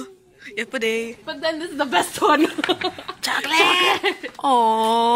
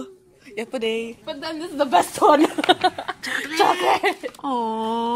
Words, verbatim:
Yesterday. But then this is the best one. Chocolate. Chocolate. Oh.